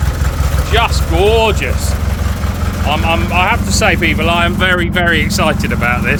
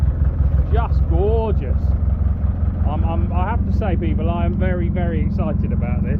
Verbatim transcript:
Just gorgeous. I'm, I'm, I have to say, people, I am very, very excited about this.